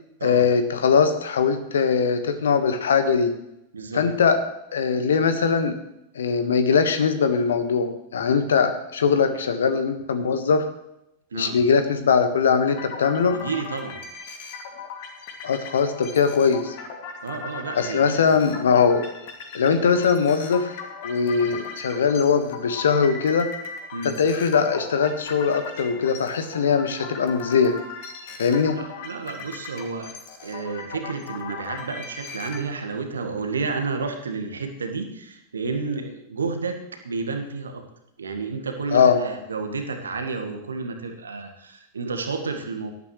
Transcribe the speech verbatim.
آآ أنت خلاص حاولت تقنعه بالحاجة دي، فأنت آآ ليه مثلًا آآ ما ييجيلكش نسبة من الموضوع؟ يعني أنت شغلك شغال إن أنت موظف، مش بييجي لك نسبة على كل عميل أنت بتعمله؟ بييجي لي طبعًا. آه، طب خلاص طب كده كويس. آه، آه، لأ أصل يعني مثلًا ما هو لو أنت مثلًا موظف وشغال اللي هو ب بالشهر وكده، فأنت إمم. افرض اشتغلت شغل أكتر وكده، فهاحس إن هي مش هتبقى مجزية، فاهمني؟ آه، لأ، لأ، بُص هو آآ، فكرة المبيعات بقى بشكل عام هي حلاوتها أو ليه أنا رُحت للحتّة دي، لإن جهدك بيبان فيها أكتر، يعني أنت كل ما تبقى آه. جودتك عالية وكل ما تبقى أنت شاطر في الموضوع